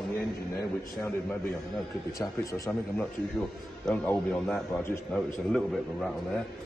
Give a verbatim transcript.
the engine there, which sounded maybe, I don't know, could be tappets or something, I'm not too sure. Don't hold me on that, but I just noticed a little bit of a rattle there.